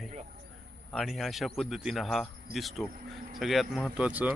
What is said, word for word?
आणि अशा पद्धतीनं हा दिसतो. सगळ्यात महत्त्वाचं